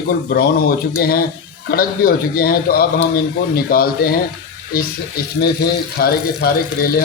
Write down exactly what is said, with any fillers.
बिल्कुल ब्राउन हो चुके हैं, कड़क भी हो चुके हैं। तो अब हम इनको निकालते हैं। इस इसमें से सारे के सारे करेले